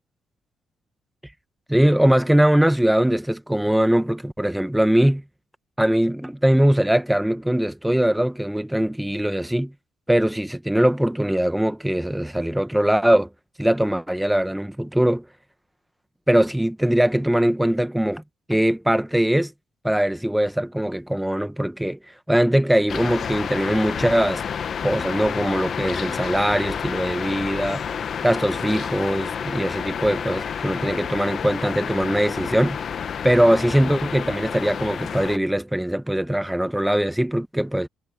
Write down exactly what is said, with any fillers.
Sí, o más que nada una ciudad donde estés cómoda, ¿no? Porque, por ejemplo, a mí, a mí también me gustaría quedarme donde estoy, la verdad, porque es muy tranquilo y así, pero si se tiene la oportunidad como que de salir a otro lado, sí la tomaría, la verdad, en un futuro, pero sí tendría que tomar en cuenta como qué parte es para ver si voy a estar como que cómodo, ¿no? Porque obviamente que ahí como que intervienen muchas cosas, ¿no? Como lo que es el salario, estilo de vida, gastos fijos y ese tipo de cosas que uno tiene que tomar en cuenta antes de tomar una decisión. Pero sí siento que también estaría como que padre vivir la experiencia pues de trabajar en otro lado y así, porque pues